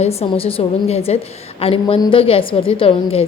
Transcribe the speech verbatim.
समोसे सोडून घ्यायचे आहेत आणि मंद गॅसवरती तळून घ्यायचे.